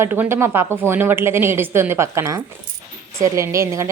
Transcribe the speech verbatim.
పట్టుకుంటే మా పాప ఫోన్ ఇవ్వట్లేదని ఏడుస్తుంది పక్కన. సర్లేండి, ఎందుకంటే